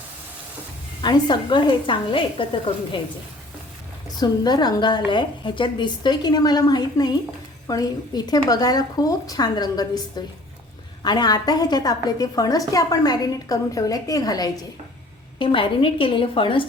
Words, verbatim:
आणि सगळं हे चांगलं एकत्र करून घ्यायचं. सुंदर रंग आला आहे. ह्याच्यात दिसतोय की नाही मला माहीत नाही, पण इथे बघायला खूप छान रंग दिसतोय. आणि आता ह्याच्यात आपले ते फणस जे आपण मॅरिनेट करून ठेवले ते घालायचे. हे मॅरिनेट केलेले फणस